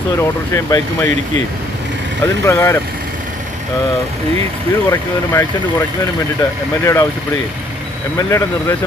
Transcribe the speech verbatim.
ഒരു ഓട്ടോറിക്ഷയും ബൈക്കുമായി ഇടിക്കുകയും അതിന് പ്രകാരം ഈ സ്പീഡ് കുറയ്ക്കുന്നതിനും ആക്സിഡൻറ്റ് കുറയ്ക്കുന്നതിനും വേണ്ടിയിട്ട് എം എൽ എയോട് ആവശ്യപ്പെടുകയും എം എൽ എയുടെ നിർദ്ദേശം